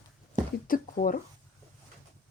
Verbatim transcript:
під декор.